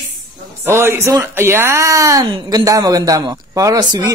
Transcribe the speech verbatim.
Oh, so, ayan. Ganda mo, ganda mo. Para sweet.